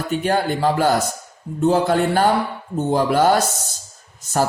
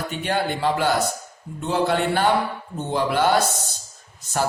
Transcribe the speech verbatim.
tiga, lima belas. dua kali enam, dua belas. satu